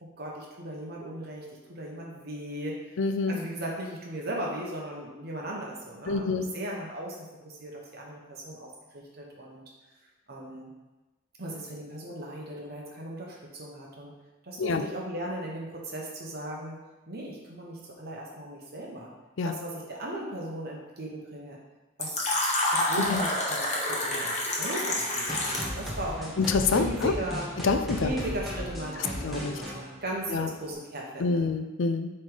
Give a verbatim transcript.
„Oh Gott, ich tue da jemandem Unrecht, ich tue da jemandem weh.“ Also, wie Mhm. gesagt, nicht ich tue mir selber weh, sondern jemand anders so, ne? Also, Mhm. sehr nach außen fokussiert, auf die andere Person ausgerichtet und, ähm, was ist, wenn die Person leidet oder jetzt keine Unterstützung hat? Und das durfte Ja. ich auch lernen in dem Prozess zu sagen: „Ne, ich kümmere mich zuallererst mal um mich selber. Das, Ja. was ich der anderen Person entgegenbringe, was was wäre das überhaupt für sie?“ Ne? Das war auch 'n Interessant, ne? riesiger Gedankengang. riesiger Schritt in meinem Das Alltag, glaube ich. ganz, Ja. ganz große Kehrtwende. Mhm, mhm.